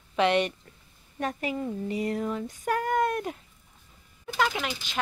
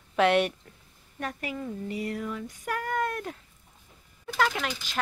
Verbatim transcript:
but nothing new. I'm sad. Go back and I check